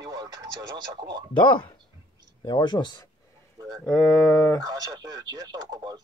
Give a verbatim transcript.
Ți-ai ajuns acum? Da, i-au ajuns. Uh, H S R G sau Cobalt?